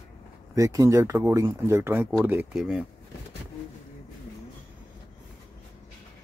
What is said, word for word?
ਵੇਖੀ injector coding ਇੰਜੈਕਟਰਾਂ ਦੇ code ਦੇਖ ਕੇ ਵੇਂ